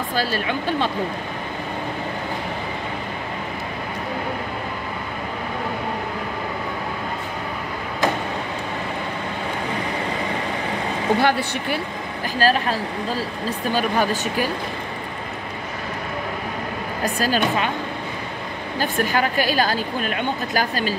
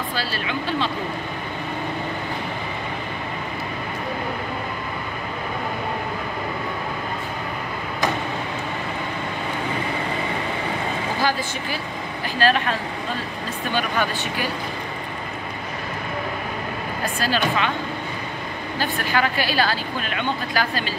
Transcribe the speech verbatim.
واصلة للعمق المطلوب. وبهذا الشكل احنا راح نظل نستمر بهذا الشكل. هسه نرفعه نفس الحركة الى ان يكون العمق ثلاثة ملي.